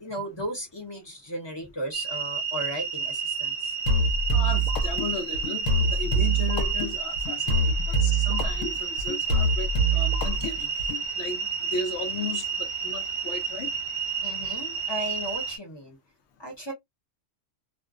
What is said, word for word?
you know, those image generators uh, or writing assistants? I've dabbled a little. The image generators are fascinating, but sometimes the results are a bit um, uncanny. Like there's almost, but not quite right. Mm-hmm. I know what you mean. I tried